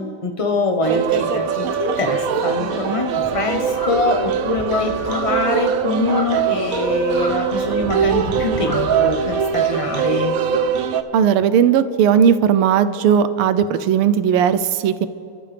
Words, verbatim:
Punto voglio chiederti, ma ti interessa fare un tornetto fresco oppure vuoi trovare uno che ha bisogno magari di più tempo per stagionare? Allora, vedendo che ogni formaggio ha due procedimenti diversi, ti